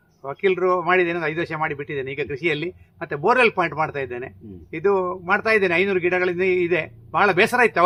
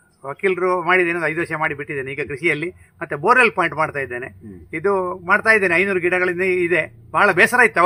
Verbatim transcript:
ವಕೀಲರು ಮಾಡಿದ್ದೇನೆ, ಐದು ವರ್ಷ ಮಾಡಿ ಬಿಟ್ಟಿದ್ದೇನೆ. ಈಗ ಕೃಷಿಯಲ್ಲಿ ಮತ್ತೆ ಬೋರ್ವೆಲ್ ಪಾಯಿಂಟ್ ಮಾಡ್ತಾ ಇದ್ದೇನೆ. ಇದು ಮಾಡ್ತಾ ಇದ್ದೇನೆ, ಐನೂರು ಗಿಡಗಳಿಂದ ಇದೆ. ಬಹಳ ಬೇಸರ ಇತ್ತು.